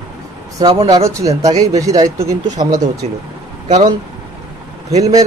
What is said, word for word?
শ্রাবণ রাঠোর ছিলেন তাকেই বেশি দায়িত্ব কিন্তু সামলাতে হচ্ছিল, কারণ ফিল্মের